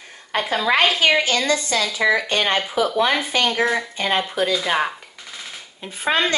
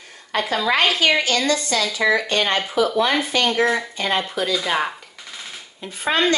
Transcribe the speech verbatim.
I come right here in the center and I put one finger and I put a dot. And from